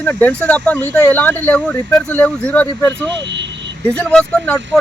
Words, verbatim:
Dents తప్ప మిగతా ఎలాంటి లేవు, రిపేర్స్ లేవు, జీరో రిపేర్స్. డీజిల్ పోసుకొని నడుపు